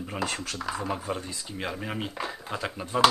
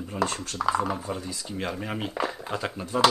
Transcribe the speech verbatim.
Broni się przed dwoma gwardyjskimi armiami. Atak na dwa